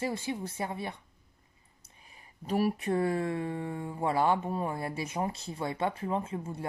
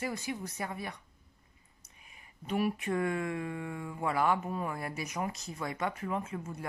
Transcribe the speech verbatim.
aussi vous servir. Donc, euh, voilà, bon, il y a des gens qui ne voyaient pas plus loin que le bout de leur